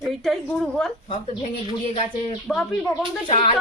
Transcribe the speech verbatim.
এইটাই গুরু বল, সব তো ভেঙে গুড়িয়ে গেছে বাপি বাবা।